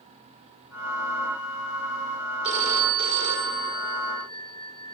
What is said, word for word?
(no speech)